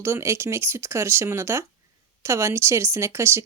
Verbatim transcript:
aldığım ekmek süt karışımını da tavanın içerisine kaşık